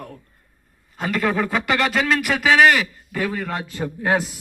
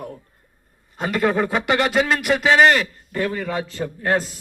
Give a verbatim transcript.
అందుకే ఒకడు కొత్తగా జన్మించితేనే దేవుని రాజ్యం. ఎస్